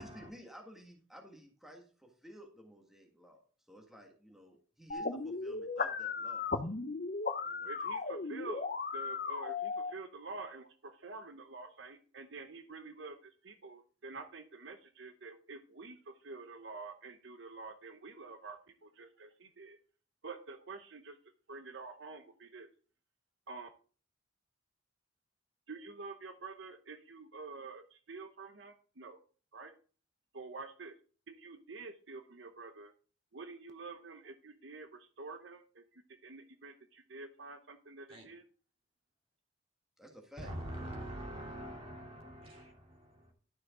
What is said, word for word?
You see, me, I believe, I believe Christ fulfilled the Mosaic law. So it's like, you know, he is the fulfillment of that law. So, you know, if he fulfilled the, uh, if he fulfilled the law and was performing the law, saint, and then he really loved his people, then I think the message is that if we fulfill the law and do the law, then we love our people just as he did. But the question, just to bring it all home, would be this: um, do you love your brother if you uh, steal from him? No, right? But watch this. If you did steal from your brother, wouldn't you love him if you did restore him? If you did, in the event that you did find something that it did? That's a fact.